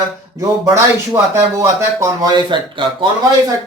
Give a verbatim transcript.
जो बड़ा इशू आता है वो आता है कॉन्वॉय इफेक्ट का। Convoy effect